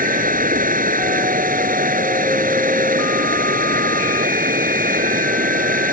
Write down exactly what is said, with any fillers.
(no speech)